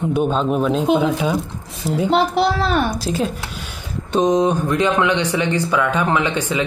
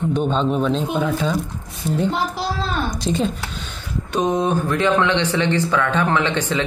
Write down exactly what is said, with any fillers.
दो भाग में बने पराठा, ठीक है। तो वीडियो आप मतलब कैसे लगी, इस पराठा आप मतलब कैसे लगी